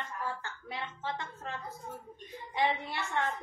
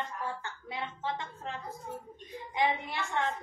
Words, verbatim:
kotak merah kotak seratus ribu, L nya seratus.